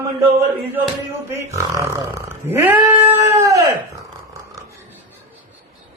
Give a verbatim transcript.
મંડો રીજો કરી ઉભી હે